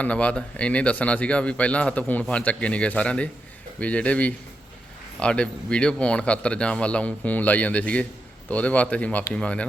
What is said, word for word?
ਧੰਨਵਾਦ। ਇੰਨੇ ਦੱਸਣਾ ਸੀਗਾ ਵੀ ਪਹਿਲਾਂ ਹੱਥ ਫੋਨ ਫਾਨ ਚੱਕੇ ਨਹੀਂ ਗਏ ਸਾਰਿਆਂ ਦੇ, ਵੀ ਜਿਹੜੇ ਵੀ ਸਾਡੇ ਵੀਡੀਓ ਪਾਉਣ ਖਾਤਰ ਜਾਂ ਮੰਨ ਲਓ ਫੋਨ ਲਾਈ ਜਾਂਦੇ ਸੀਗੇ, ਤਾਂ ਉਹਦੇ ਵਾਸਤੇ ਅਸੀਂ ਮਾਫੀ ਮੰਗਦੇ ਹਾਂ।